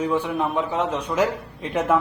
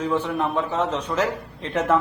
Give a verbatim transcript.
দুই বছরের নাম্বার করা যশোরের, এটার দাম